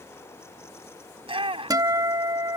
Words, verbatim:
(no speech)